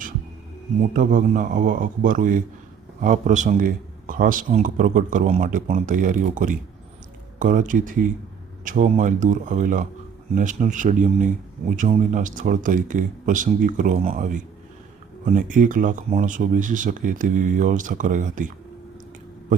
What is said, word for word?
મોટાભાગના આવા અખબારોએ આ પ્રસંગે ખાસ અંક પ્રગટ કરવા માટે પણ તૈયારીઓ કરી. કરાચીથી છ માઇલ દૂર આવેલા નેશનલ સ્ટેડિયમની ઉજવણીના સ્થળ તરીકે પસંદગી કરવામાં આવી અને એક લાખ માણસો બેસી શકે તેવી વ્યવસ્થા કરાઈ હતી.